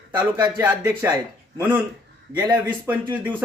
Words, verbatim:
तालुक्याचे अध्यक्ष आहेत, म्हणून गेल्या वीस पंचवीस दिवस